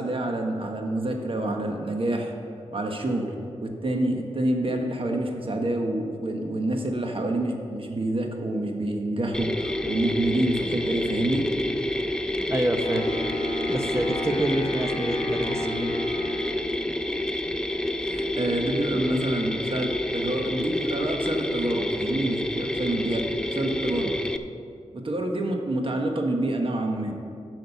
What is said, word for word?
ده على على المذاكرة وعلى النجاح وعلى الشغل، والتاني التاني البيئة اللي حواليه مش مساعداه، و- وال- والناس اللي حواليه مش مش بيذاكروا ومش بينجحوا ومهملين في الحتة دي، فاهمني؟ ايوه فاهم. بس تفتكر ليه في ناس بتبقى السجن؟ آه، ده بيبقى مثلا بسبب التجارب دي، بتبقى بقى بسبب التجارب، فاهمني؟ مش بتبقى بسبب الجهل، بسبب التجارب، والتجارب دي مت- متعلقة بالبيئة نوعا ما.